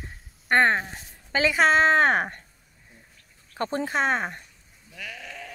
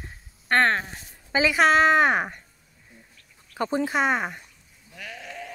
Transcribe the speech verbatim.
อ่าไปเลยค่ะขอบคุณค่ะ